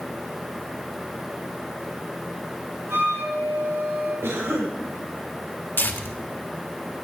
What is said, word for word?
(no speech)